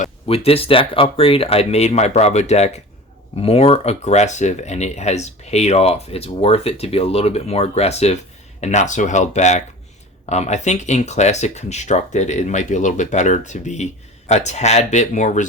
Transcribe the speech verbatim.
with this deck upgrade, I made my Bravo deck more aggressive, and it has paid off. It's worth it to be a little bit more aggressive and not so held back. Um, I think in Classic Constructed, it might be a little bit better to be a tad bit more resilient.